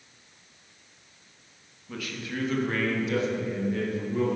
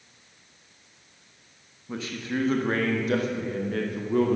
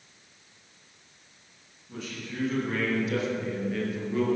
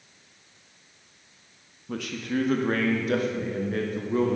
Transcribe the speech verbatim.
But she threw the grain deftly amid the wilderness.